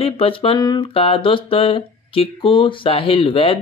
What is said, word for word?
पचपन का दोस्त किक्कू साहिल वैद।